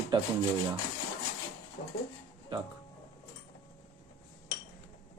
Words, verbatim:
टाकून घेऊया. टाक.